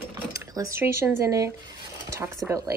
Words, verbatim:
illustrations in it. It talks about like